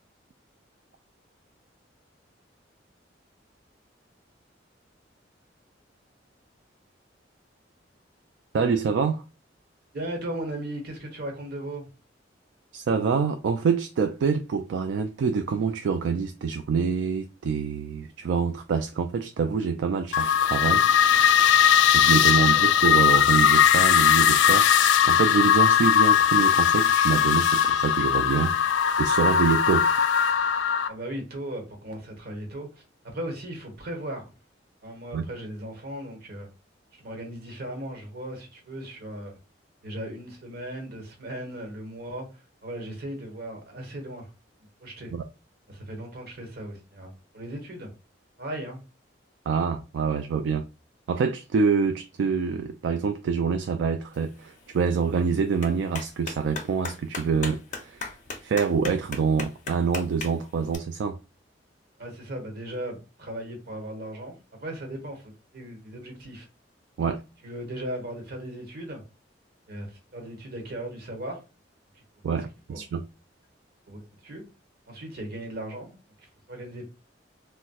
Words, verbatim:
Salut, ça va? Bien et toi mon ami, qu'est-ce que tu racontes de beau? Ça va. En fait, je t'appelle pour parler un peu de comment tu organises tes journées, tes... tu vas entre... Parce qu'en fait, je t'avoue, j'ai pas mal de charge de travail. Et je me demandais pour euh, organiser ça, le mieux de faire. En fait, j'ai bien suivi un premier conseil que tu m'as donné, c'est pour ça que je reviens. De se réveiller tôt. Ah bah oui, tôt, euh, pour commencer à travailler tôt. Après aussi, il faut prévoir. Hein, moi Ouais. après j'ai des enfants, donc euh, je m'organise différemment. Je vois, si tu veux, sur euh, déjà une semaine, deux semaines, le mois. Voilà, j'essaye de voir assez loin, de me projeter. Ouais. Ça fait longtemps que je fais ça aussi, hein. Pour les études, pareil, hein. Ah, ouais, ouais, je vois bien. En fait, tu te, tu te... Par exemple, tes journées, ça va être... euh, Tu vas les organiser de manière à ce que ça répond à ce que tu veux faire ou être dans un an, deux ans, trois ans, c'est ça? Ah, c'est ça, bah déjà, travailler pour avoir de l'argent. Après, ça dépend, faut des, des objectifs. Ouais. Tu veux déjà avoir de faire des études, euh, faire des études, acquérir du savoir. Donc, il faut voir Ouais, ce qu'il bien faut, sûr. faut bosser dessus. Ensuite, il y a gagner de l'argent. Donc, il faut s'organiser